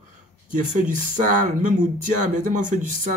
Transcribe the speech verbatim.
qui a fait du sale, même au diable, il a tellement fait du sale